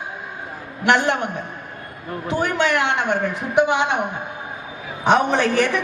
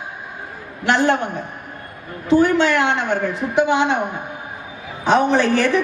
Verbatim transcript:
நல்லவங்க, தூய்மையானவர்கள், சுத்தமானவங்க. அவங்களை எது